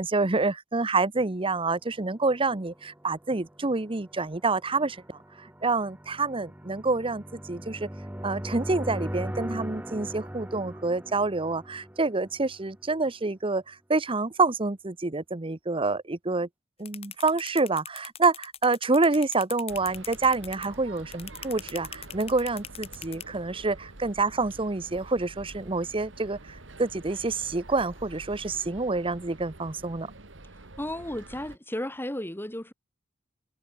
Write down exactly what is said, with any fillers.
就是跟孩子一样啊，就是能够让你把自己的注意力转移到他们身上，让他们能够让自己就是，呃，沉浸在里边，跟他们进行一些互动和交流啊。这个确实真的是一个非常放松自己的这么一个一个，嗯，方式吧。那，呃，除了这些小动物啊，你在家里面还会有什么布置啊，能够让自己可能是更加放松一些，或者说是某些这个自己的一些习惯，或者说是行为让自己更放松呢？嗯，我家其实还有一个就是